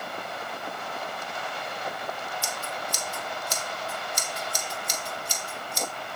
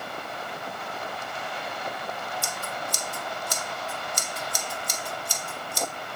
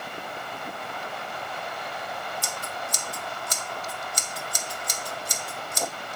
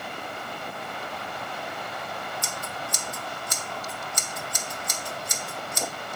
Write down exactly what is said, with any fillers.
(no speech)